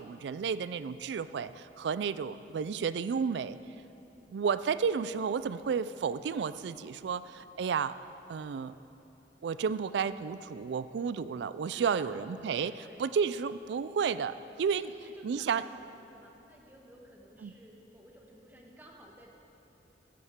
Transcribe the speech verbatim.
人类的那种智慧和那种文学的优美。我在这种时候，我怎么会否定我自己？说，哎呀，嗯，我真不该独处，我孤独了，我需要有人陪。不，这时候不会的，因为你想，